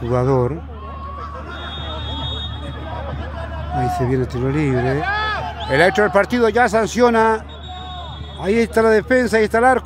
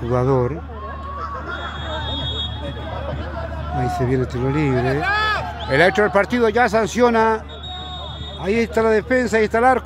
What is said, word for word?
jugador. Ahí se viene el tiro libre. El árbitro del partido ya sanciona. Ahí está la defensa, ahí está el arco.